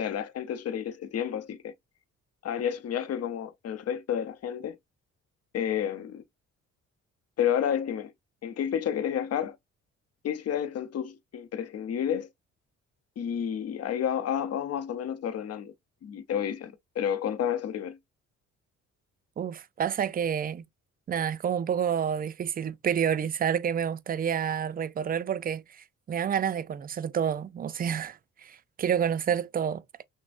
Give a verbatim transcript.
la gente suele ir ese tiempo, así que harías un viaje como el resto de la gente. Eh, pero ahora decime, ¿en qué fecha querés viajar? ¿Qué ciudades son tus imprescindibles? Y ahí va- ah, vamos más o menos ordenando y te voy diciendo. Pero contame eso primero. Uf, pasa que nada, es como un poco difícil priorizar qué me gustaría recorrer porque me dan ganas de conocer todo, o sea, quiero conocer todo.